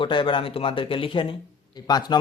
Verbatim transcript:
ওটা এবার আমি তোমাদেরকে লিখে নিই। এই পাঁচ নম্বর